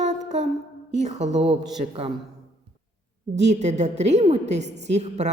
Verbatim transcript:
дівчаткам і хлопчикам. Діти, дотримуйтесь цих правил.